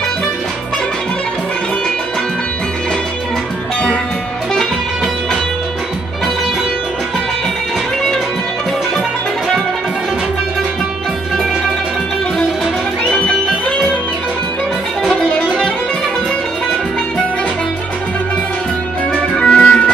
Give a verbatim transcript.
(no speech)